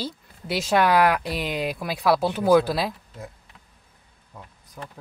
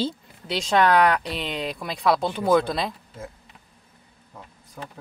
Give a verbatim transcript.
Deixa, eh, como é que fala? Ponto morto, né? É. Ó, só